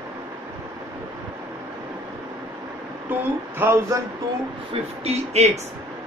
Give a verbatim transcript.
two thousand two hundred fifty x